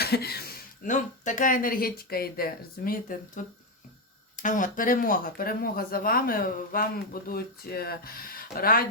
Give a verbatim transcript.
Ну, така енергетика йде, розумієте? Тут от, перемога, перемога за вами, вам будуть раді.